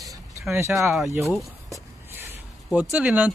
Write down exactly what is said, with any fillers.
看一下油，我这里呢